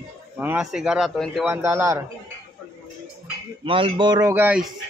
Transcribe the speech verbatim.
Mga sigara, twenty-one dollars. Marlboro guys.